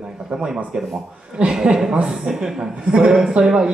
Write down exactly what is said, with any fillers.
ない方もいますけども、ありがとうございます。それは